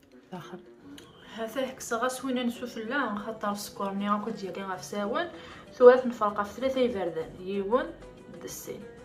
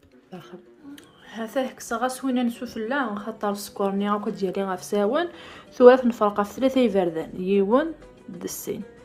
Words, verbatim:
داخل هذا هكذا غاسوينا نسوفلا خاطر السكر ملي غاكو ديالي غافساون ثلاث نفرقه في ثلاثه يبردان يون دسين